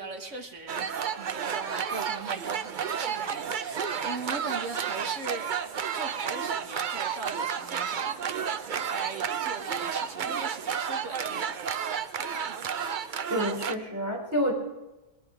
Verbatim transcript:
了，确实。嗯，我感觉还是就还是在道德层面上，在做这件事情，这件事情出轨这件事。对，确实，而且我